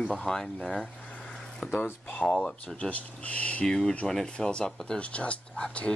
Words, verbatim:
behind there, but those polyps are just huge when it fills up, but there's just aptasia